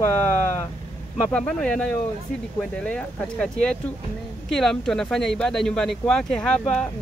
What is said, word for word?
Kwa mapambano yanayozidi kuendelea katikati yetu, kila mtu anafanya ibada nyumbani kwake hapa.